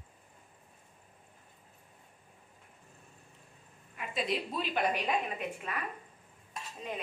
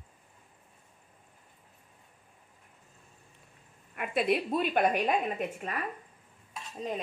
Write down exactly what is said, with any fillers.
அடுத்தது பூரி பலகையில் எண்ணெய் தேய்ச்சிக்கலாம். எண்ணெயில்